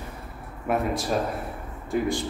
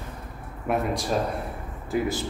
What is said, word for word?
I'm having to do this